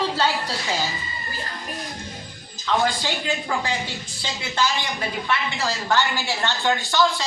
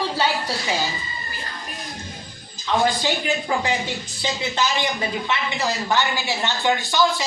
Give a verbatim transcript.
I would like to thank our sacred prophetic Secretary of the Department of Environment and Natural Resources,